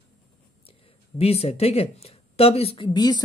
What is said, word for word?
बीस है, ठीक है। तब इस बीस